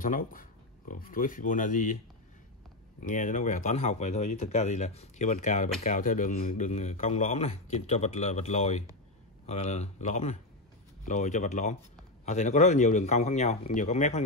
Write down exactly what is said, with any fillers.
toán ốc chuỗi Fibonacci. Nghe cho nó vẻ toán học vậy thôi chứ thực ra thì là khi bật cào bật cào theo đường đường cong lõm này trên cho vật là vật lồi hoặc là lõm này, lồi cho vật lõm. À, thì nó có rất là nhiều đường cong khác nhau, nhiều các mép khác nhau.